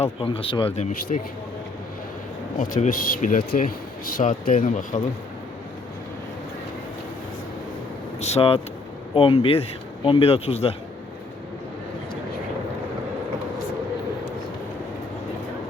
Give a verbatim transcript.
Halk Bankası var demiştik. Otobüs bileti saatlerine bakalım. Saat on bir, on bir otuzda.